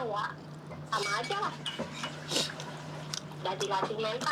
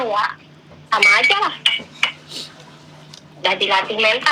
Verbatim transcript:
tua sama aja lah. Udah dilatih mental.